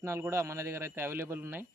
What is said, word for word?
విత్తనాలు కూడా మన దగ్గర అయితే అవైలబుల్ ఉన్నాయి.